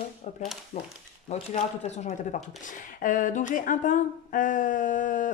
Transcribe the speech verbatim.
Hop là. Bon, bon tu verras, de toute façon, j'en ai tapé partout. Euh, donc j'ai un pain. Euh,